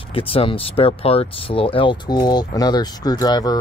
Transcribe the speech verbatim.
get some spare parts, a little L tool, another screwdriver,